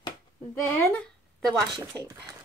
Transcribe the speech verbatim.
Then the washi tape.